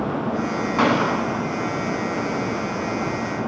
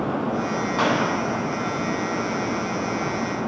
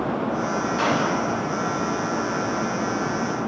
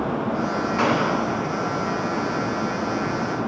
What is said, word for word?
(no speech)